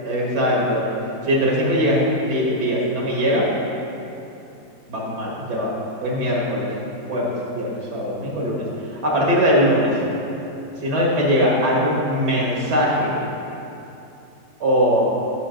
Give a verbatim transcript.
Jenderal siapa ya? Dia dia kami ya. Vamos ya. Hoy miércoles, jueves, viernes, sábado, domingo, lunes. A partir del lunes, si no me llega algún mensaje o